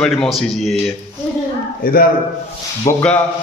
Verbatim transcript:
बड़ी मौसी जी है ये। इधर बुग्गा